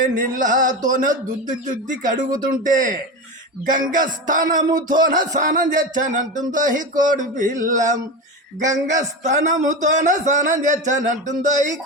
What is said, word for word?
నీళ్ళతోన దుద్ది దుద్ది కడుగుతుంటే గంగ స్థానముతోన స్నానం చేర్చానంటుందో ఈ కోడి పిల్ల గంగ స్థానముతోన స్నానం చేర్చానంటుందో ఈ